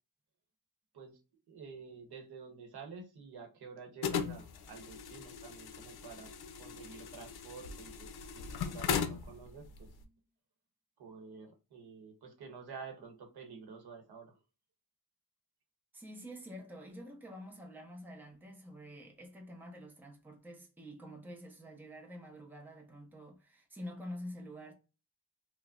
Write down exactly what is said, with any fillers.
Pues eh, desde donde sales y a qué hora llegas a- al destino también como para conseguir transporte y pues si es un lugar que no conoces, pues poder, eh, pues que no sea de pronto peligroso a esa hora. Sí, sí es cierto. Y yo creo que vamos a hablar más adelante sobre este tema de los transportes y como tú dices, o sea, llegar de madrugada de pronto, si no conoces el lugar.